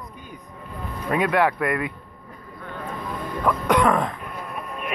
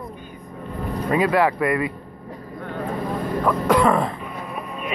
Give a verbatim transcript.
Bring it back, baby.